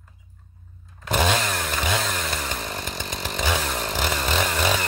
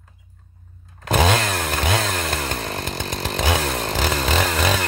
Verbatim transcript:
(no speech)